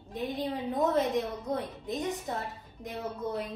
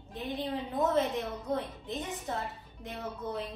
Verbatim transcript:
They didn't even know where they were going. They just thought they were going